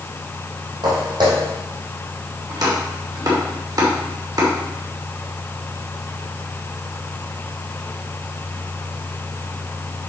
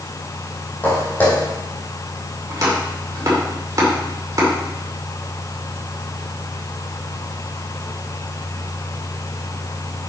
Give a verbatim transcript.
(no speech)